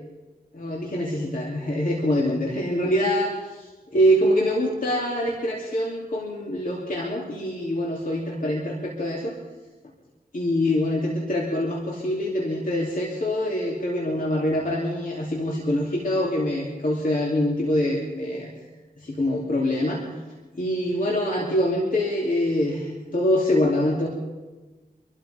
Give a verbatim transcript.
No, dije necesitar, es como depender. En realidad, eh, como que me gusta la interacción con los que amo y bueno, soy transparente respecto a eso. Y bueno, intento interactuar lo más posible, independiente del sexo. Eh, creo que no es una barrera para mí, así como psicológica o que me cause algún tipo de, eh, así como problema. Y bueno, antiguamente eh, todo se guardaba en todo